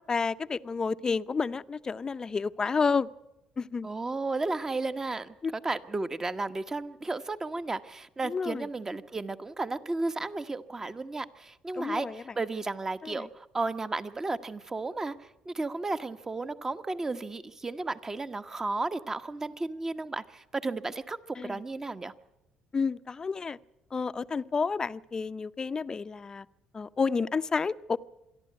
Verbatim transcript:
và cái việc mà ngồi thiền của mình á, nó trở nên là hiệu quả hơn. Ồ, rất là hay luôn ha! Ừm. Có cả đủ để là làm để cho hiệu suất, đúng không nhỉ? Là Đúng khiến cho rồi. mình, gọi là, thiền nó cũng cảm giác thư giãn và hiệu quả luôn nha. Nhưng mà Đúng ấy, rồi á bạn. bởi vì rằng là, Sao kiểu, bạn? ờ, nhà bạn thì vẫn ở thành phố mà, nhưng thường không biết là thành phố nó có một cái điều gì khiến cho bạn thấy là nó khó để tạo không gian thiên nhiên không bạn? Và thường thì bạn sẽ khắc phục cái đó À. như thế nào nhỉ? Ừm, có nha. Ờ, ở thành phố á bạn thì nhiều khi nó bị là, ờ, ô nhiễm ánh sáng. Ủa?